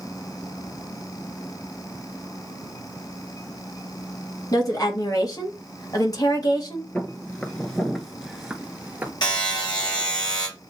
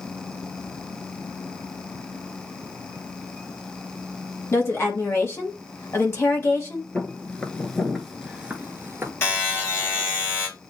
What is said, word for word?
Notes of admiration? Of interrogation?